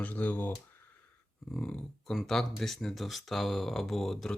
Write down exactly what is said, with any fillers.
Можливо, контакт десь не доставив або дротовий